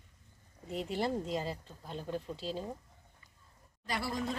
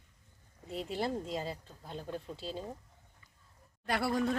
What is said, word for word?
দিয়ে দিলাম, দিয়ে আর একটু ভালো করে ফুটিয়ে নেব। দেখো বন্ধুরা